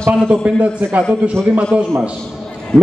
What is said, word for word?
πάνω το πενήντα τοις εκατό του εισοδήματός μας.